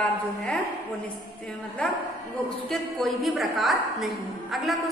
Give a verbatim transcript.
जो है वो मतलब वो उसके कोई भी प्रकार नहीं है। अगला